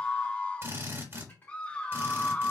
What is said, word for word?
(no speech)